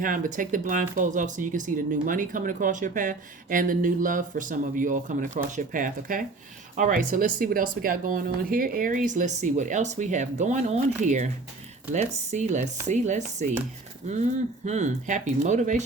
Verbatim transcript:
But take the blindfolds off so you can see the new money coming across your path and the new love for some of you all coming across your path, okay? All right, so let's see what else we got going on here, Aries. Let's see what else we have going on here. Let's see, let's see, let's see. Mm-hmm. Happy motivation.